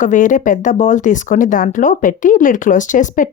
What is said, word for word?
ఒక వేరే పెద్ద బౌల్ తీసుకొని దాంట్లో పెట్టి లిడ్ క్లోజ్ చేసి పెట్టి